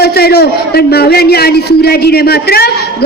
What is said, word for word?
पण भाव्यांनी आणि सूर्याजीने मात्र